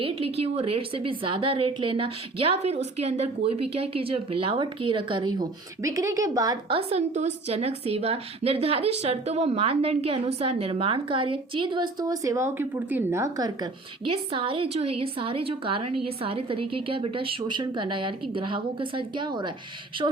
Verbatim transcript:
Rate लिखी हो rate से भी ज्यादा रेट लेना, या फिर उसके अंदर कोई भी क्या कीजिए मिलावट की कर रही हो। बिक्री के बाद असंतोषजनक सेवा, निर्धारित शर्तों व मानदंड के अनुसार निर्माण कार्य, चीज वस्तुओं सेवाओं की पूर्ति न कर कर, ये सारे जो है ये सारे जो कारण है ये सारे तरीके क्या बेटा शोषण करना, यानी कि ग्राहकों के साथ क्या हो रहा है,